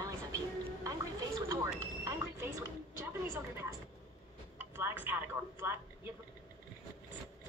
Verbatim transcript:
Eyes appear. Angry face with horn. Angry face with Japanese ogre mask. Flags category. Flag.